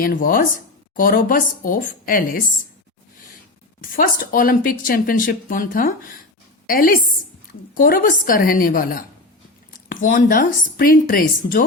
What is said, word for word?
was Corobus of Elis. First Olympic championship कौन था? Alice, कोरोबस का रहने वाला, वॉन द स्प्रिंट रेस, जो